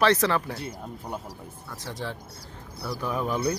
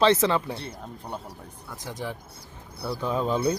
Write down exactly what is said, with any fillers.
পাইছেন আপনি? জি, আমি ফলাফল পাইছি। আচ্ছা, যাক, তাহলে তো ভালোই।